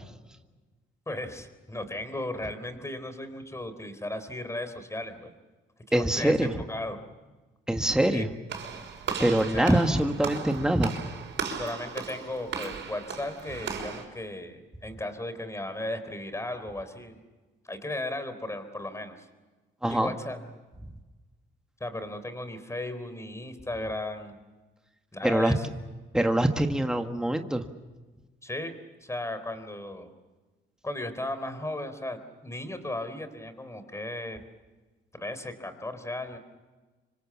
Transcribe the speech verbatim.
Pues no tengo, realmente yo no soy mucho de utilizar así redes sociales, pues. Es que ¿En como estoy así serio? enfocado. ¿En serio? Sí, Pero nada, sí. absolutamente nada. Solamente tengo pues WhatsApp que digamos que en caso de que mi mamá me vaya a escribir algo o así, hay que tener algo por, por lo menos. Y Ajá. WhatsApp. O sea, pero no tengo ni Facebook, ni Instagram, Pero nada lo de has, eso. pero lo has tenido en algún momento. Sí, o sea, cuando, cuando yo estaba más joven, o sea, niño todavía, tenía como que trece catorce años.